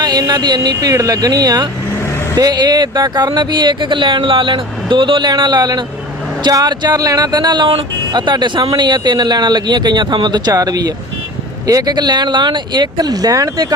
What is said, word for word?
ਇਹਨਾਂ ਦੀ ਇੰਨੀ ਭੀੜ ਲੱਗਣੀ ਆ ਤੇ ਇਹ ਇਦਾਂ ਕਰਨ ਵੀ ਇੱਕ ਇੱਕ ਲਾਈਨ ਲਾ ਲੈਣ, ਦੋ ਦੋ ਲਾਈਨਾਂ ਲਾ ਲੈਣ, ਚਾਰ ਚਾਰ ਲਾਈਨਾਂ ਤੇ ਨਾ ਲਾਉਣ। ਆ ਤੁਹਾਡੇ ਸਾਹਮਣੇ ਆ ਤਿੰਨ ਲਾਈਨਾਂ ਲੱਗੀਆਂ, ਕਈਆਂ ਥਾਵਾਂ ਤੋਂ ਚਾਰ ਵੀ ਆ। ਇੱਕ ਇੱਕ ਲਾਈਨ ਲਾਣ, ਇੱਕ ਲਾਈਨ ਤੇ